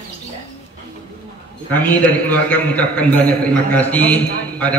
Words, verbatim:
Kami dari keluarga mengucapkan banyak terima kasih pada